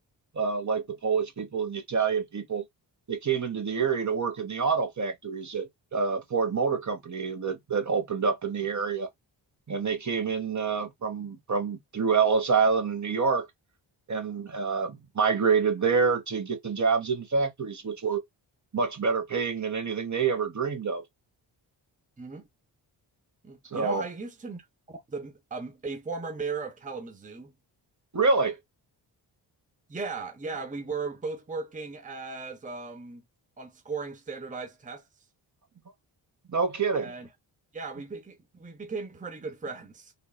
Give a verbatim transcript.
uh, like the Polish people and the Italian people. They came into the area to work in the auto factories at uh, Ford Motor Company that, that opened up in the area. And they came in uh, from from through Ellis Island in New York and uh, migrated there to get the jobs in factories, which were much better paying than anything they ever dreamed of. Mm-hmm. So, you know, I used to know the, um, a former mayor of Kalamazoo. Really? Yeah, yeah. We were both working as um, on scoring standardized tests. No kidding. And yeah, we became we became pretty good friends.